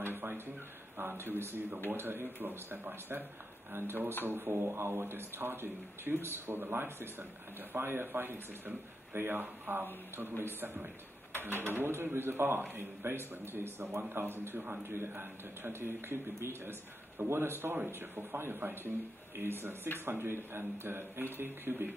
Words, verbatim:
firefighting uh, to receive the water inflow step by step, and also for our discharging tubes for the life system and the firefighting system, they are um, totally separate. And the water reservoir in basement is one thousand two hundred twenty cubic meters. The water storage for firefighting is six hundred eighty cubic